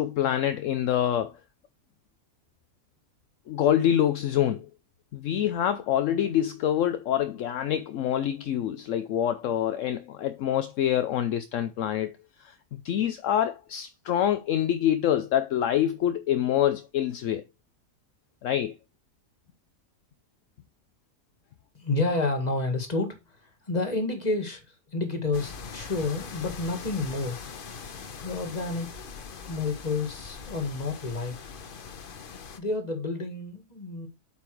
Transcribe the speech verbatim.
planet in the Goldilocks zone. We have already discovered organic molecules like water and atmosphere on distant planet. These are strong indicators that life could emerge elsewhere, right? Yeah, yeah, now I understood. The indication indicators sure, but nothing more. The organic molecules are not life. They are the building